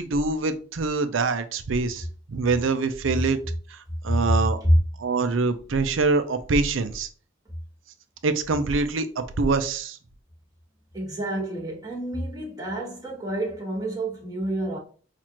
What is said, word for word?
do with uh, that space, whether we feel it uh, or uh, pressure or patience. It's completely up to us. Exactly. And maybe that's the quiet promise of New Year.